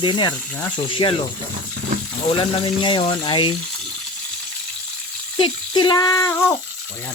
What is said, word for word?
dinner na social. Oh. Ang ulam namin ngayon ay tiktilaok.